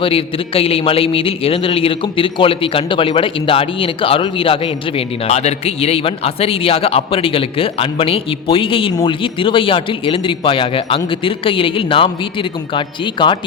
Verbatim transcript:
திருக்கையிலை மலை மீதில் எழுந்தருளியிருக்கும் திருக்கோலத்தை கண்டு வழிபட இந்த அடியனுக்கு அருள்வீராக என்று வேண்டினார். அதற்கு இறைவன் அசரீதியாக அப்பரடிகளுக்கு, அன்பனே, இப்பொய்கையில் மூழ்கி திருவையாற்றில் எழுந்திருப்பாயாக. அங்கு திருக்கையிலையில் நாம் வீட்டிருக்கும் காட்சியை காட்டி